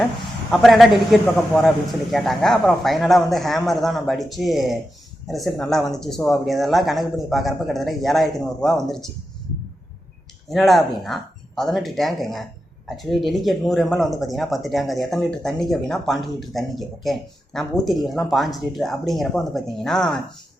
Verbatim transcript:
அப்புறம் ஏன்டா டெலிகேட் பக்கம் போகிறேன் அப்படின்னு சொல்லி கேட்டாங்க. அப்புறம் ஃபைனலாக வந்து ஹேமர் தான் நம்ம அடித்து ரிசல்ட் நல்லா வந்துச்சு. ஸோ அப்படி அதெல்லாம் கணக்கு பண்ணி பார்க்குறப்ப கிட்டத்தட்ட ஏழாயிரத்தி நூறுரூவா வந்துருச்சு. என்னடா அப்படின்னா பதினெட்டு டேங்குங்க. ஆக்சுவலி டெலிகேட் நூறு எம்எல் வந்து பார்த்திங்கன்னா பத்து டேங்க். அது எத்தனை லிட்டர் தண்ணிக்கு அப்படின்னா பாஞ்சு லிட்டர் தண்ணிக்கு. ஓகே, நம்ம ஊற்றி அடிக்கிறதுலாம் பாஞ்சு லிட்டர் அப்படிங்கிறப்ப வந்து பார்த்திங்கன்னா